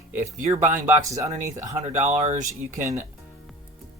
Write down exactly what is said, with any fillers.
If you're buying boxes underneath one hundred dollars, you can